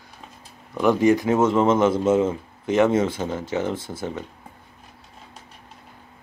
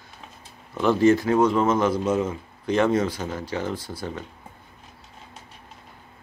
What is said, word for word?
Valla diyetini bozmaman lazım Baron. Kıyamıyorum sana. Canımsın sen ben.